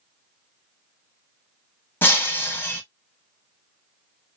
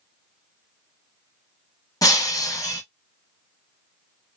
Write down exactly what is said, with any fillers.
(no speech)